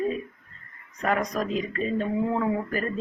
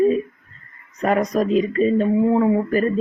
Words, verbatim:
சரஸ்வதி இருக்குது. இந்த மூணு முப்பெரு